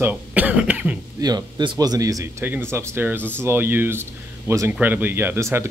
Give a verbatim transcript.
So, you know, this wasn't easy. Taking this upstairs, this is all used, was incredibly, yeah, this had to